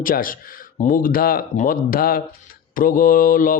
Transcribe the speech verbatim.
পঞ্চাশ মুগ্ধা মধ্যা প্রগলভ